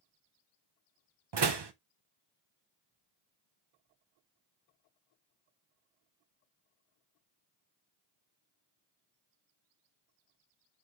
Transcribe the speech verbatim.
(no speech)